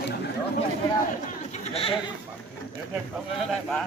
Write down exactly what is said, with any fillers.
เดี๋ยวเช็คเดี๋ยวเช็คตรงนั้นก็ได้ป่ะ